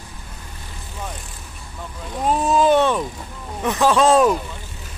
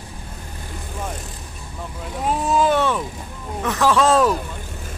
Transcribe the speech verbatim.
He's slow. Number eleven. Whoa! Oh!